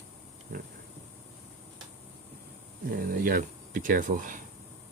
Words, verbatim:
And there you go, be careful.